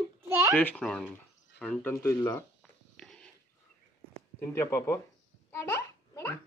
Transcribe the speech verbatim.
Taste ನೋಡೋಣ. ಅಂಟಂತೂ ಇಲ್ಲ. ತಿಂತೀಯ ಪಾಪು?